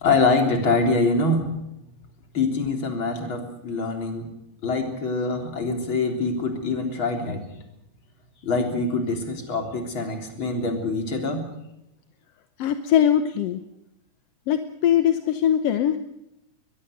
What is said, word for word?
I like that idea, you know. Teaching is a method of learning. Like, uh, I can say we could even try that. Like, we could discuss topics and explain them to each other. Absolutely. Like peer discussion can